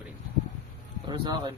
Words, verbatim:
Para sa akin,